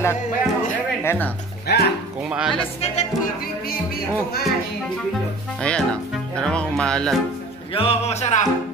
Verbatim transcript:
Ayan na. Kung maalat. Oh. Ayan na. Pero kung maalat. Yo, kung masarap.